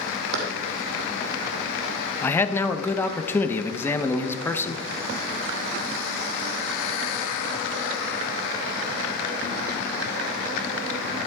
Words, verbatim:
I had now a good opportunity of examining his person.